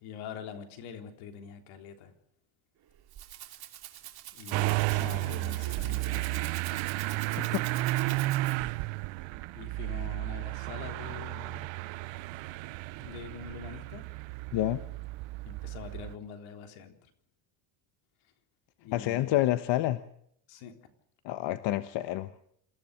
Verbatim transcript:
Y yo me abro la mochila y le muestro que tenía caleta. Y yo... y fuimos a una de las salas de, de los humanistas. Ya. Y empezamos a tirar bombas de agua hacia adentro. Y... ¿hacia adentro de la sala? Sí. Ah, oh, están enfermos.